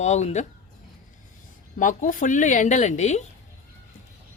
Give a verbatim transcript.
బాగుందో. మాకు ఫుల్ ఎండలండి.